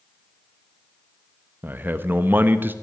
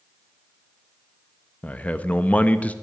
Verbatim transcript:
I have no money to